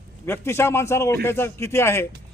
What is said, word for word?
व्यक्तिशः माणसाला ओळखायचा किती आहे